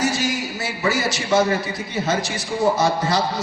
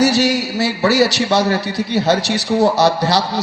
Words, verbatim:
जी में एक बड़ी अच्छी बात रहती थी कि हर चीज को वो आध्यात्म